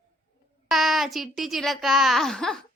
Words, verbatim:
చిట్టి చిలక